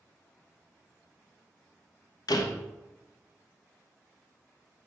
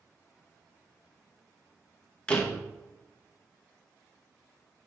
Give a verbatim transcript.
(no speech)